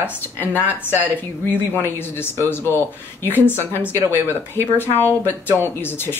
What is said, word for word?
And that said, if you really want to use a disposable, you can sometimes get away with a paper towel, but don't use a tissue